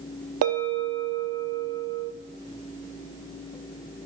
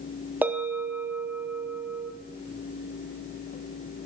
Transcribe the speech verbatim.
(no speech)